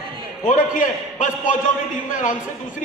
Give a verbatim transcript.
हो रखी है, बस पहुंच जाओगी टीम में आराम से। दूसरी